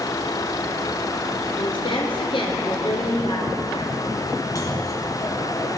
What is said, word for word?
And stand again, opening back.